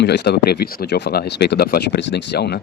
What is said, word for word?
Como já estava previsto de eu falar a respeito da faixa presidencial, né?